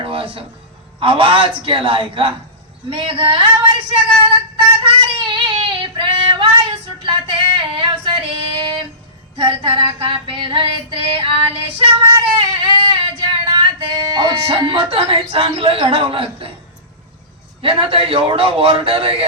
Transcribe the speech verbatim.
आवाज केलाय का? मेघ वर्ष रक्तधारी प्रळय वायू सुटला ते अवसरे थरथरा कापे धरित्रे आले शहरे जनाते. अहो सन्मत नाही चांगलं घडावं लागतंय हे ना. तर एवढं ओरडलं